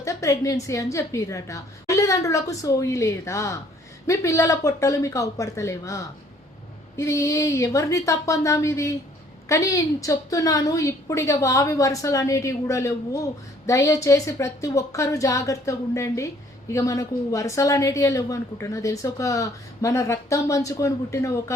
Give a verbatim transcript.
Pregnancy అని చెప్పిర్రట. తల్లిదండ్రులకు సోయి లేదా? మీ పిల్లల పొట్టలు మీకు అవపడతలేవా? ఇది ఎవరిని తప్పందాం ఇది? కానీ చెప్తున్నాను, ఇప్పుడు ఇక వావి వరుసలు అనేటివి కూడా లేవు. దయచేసి ప్రతి ఒక్కరూ జాగ్రత్తగా ఉండండి. ఇక మనకు వరుసలు అనేటివి లేవు అనుకుంటున్నా. తెలిసి ఒక మన రక్తం పంచుకొని పుట్టిన ఒక